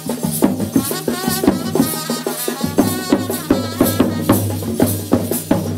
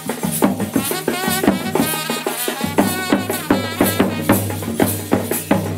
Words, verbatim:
(no speech)